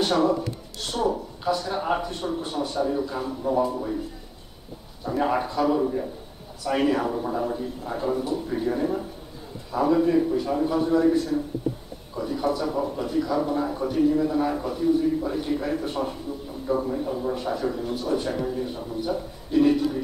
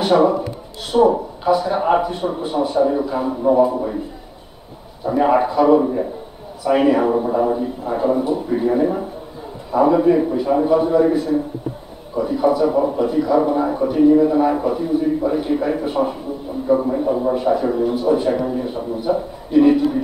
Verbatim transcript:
सो खास गरेर आर्थिक स्रोतको समस्याले यो काम नभएको भयो। झन्डै आठ खर्ब रुपियाँ चाहिने हाम्रो मोटामोटी आकलनको पिडिएनएमा हामीले त्यो पैसाले खर्च गरेको छैन। कति खर्च भयो, कति घर बनाए, कति निवेदन आयो, कति उजुरी परे, के गरे, त्यो संस्कृत डकुमेन्ट अरूबाट साथीहरूले हुन्छ, सेकेन्ड लिन सक्नुहुन्छ। यो नीति